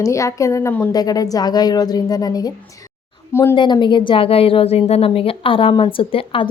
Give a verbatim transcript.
ಯಾಕೆಂದರೆ ನಮ್ಮ ಮುಂದೆಗಡೆ ಜಾಗ ಇರೋದ್ರಿಂದ ನನಗೆ ಮುಂದೆ ನಮಗೆ ಜಾಗ ಇರೋದ್ರಿಂದ ನಮಗೆ ಆರಾಮ್ ಅನಿಸುತ್ತೆ. ಅದು